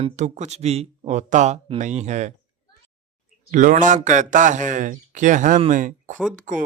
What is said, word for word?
परंतु कुछ भी होता नहीं है। लोना कहता है कि हमें खुद को